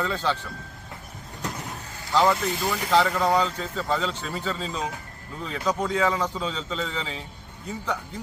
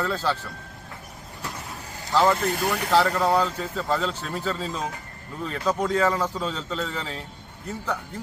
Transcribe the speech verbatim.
ప్రజల సాక్ష్యం కాబట్టి ఇటువంటి కార్యక్రమాలు చేస్తే ప్రజలు క్షమించరు నిన్ను. నువ్వు ఎట్లా పోటీ చేయాలని వస్తున్నావు తెలుస్తలేదు కానీ ఇంత